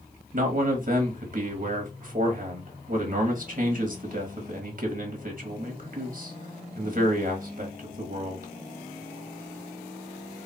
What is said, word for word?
Not one of them could be aware beforehand what enormous changes the death of any given individual may produce in the very aspect of the world.